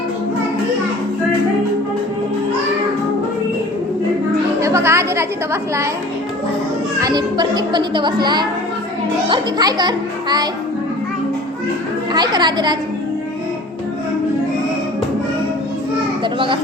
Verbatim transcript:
हे बघा आदिराज इथं बसलाय आणि प्रत्येक पण इथं बसलाय. प्रत्येक हाय कर, हाय हाय कर आदिराज. तर बघा